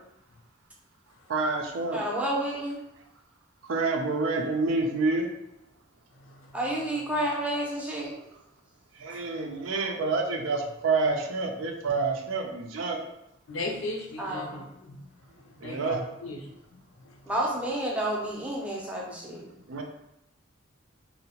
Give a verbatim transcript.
Fried shrimp. Uh, what with you? Crab barrette and meat fish. Oh, you eat crab legs and shit? Hell yeah, but I just got some fried shrimp. They fried shrimp be junk. They fish be junk. Um, they yeah. Fish. Most men don't be eating that type of shit. Mm-hmm.